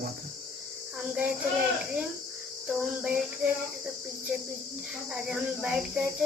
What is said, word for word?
हम गए थे लेटरिन, तो हम बैठ गए थे तो पीछे पीछे अरे हम बैठ गए थे